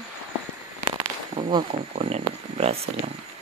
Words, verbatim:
Huwag kong kunin braso lang.